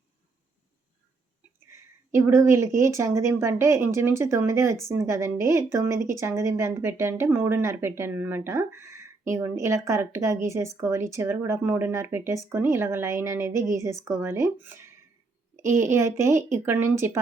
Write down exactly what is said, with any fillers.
ఇప్పుడు వీళ్ళకి చంకదింపు అంటే ఇంచుమించు తొమ్మిదే వచ్చింది కదండీ! తొమ్మిదికి చంకదింపు ఎంత పెట్టానంటే మూడున్నర పెట్టాననమాట. ఇగోండి ఇలా కరెక్ట్‌గా గీసేసుకోవాలి. ఈ చివర కూడా ఒక మూడున్నర పెట్టేసుకొని ఇలాగ లైన్ అనేది గీసేసుకోవాలి. ఈ అయితే ఇక్కడ నుంచి